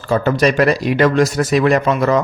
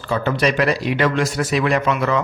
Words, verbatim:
cut up जापर EWS से भाई आपंकर